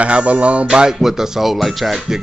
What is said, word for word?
I have a long bike with a soul like Jack.